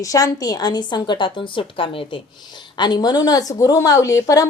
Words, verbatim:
शांती आणि संकटातून सुटका मिळते. आणि म्हणूनच गुरुमाऊली परम